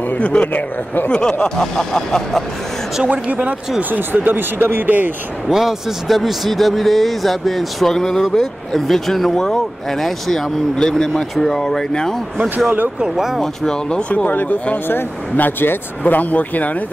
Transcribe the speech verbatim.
Never. So what have you been up to since the W C W days? Well, since the W C W days, I've been struggling a little bit, adventuring the world, and actually I'm living in Montreal right now. Montreal local, wow. Montreal local. Tu parles français? Not yet, but I'm working on it.